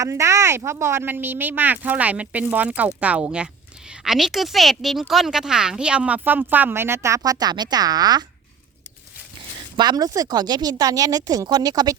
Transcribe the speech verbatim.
ทำได้เพราะบอลมันมีไม่มากเท่าไหร่มันเป็นบอลเก่าๆไงอันนี้คือเศษดินก้นกระถางที่เอามาฟั่มๆไว้นะจ๊ะพ่อจ๋าแม่จ๋าความรู้สึกของยายพินตอนนี้นึกถึงคนที่เขาไป